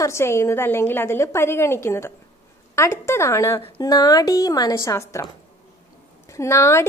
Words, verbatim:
ചർച്ച ചെയ്യുന്നത് അല്ലെങ്കിൽ അതിൽ പരിഗണിക്കുന്നത്. അടുത്തതാണ് നാഡീ മനഃശാസ്ത്രം. നാഡി